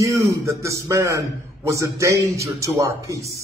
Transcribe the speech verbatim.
knew that this man was a danger to our peace.